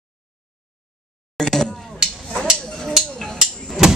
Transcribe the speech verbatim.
Again.